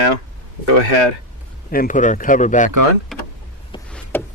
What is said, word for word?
Now, go ahead and put our cover back on.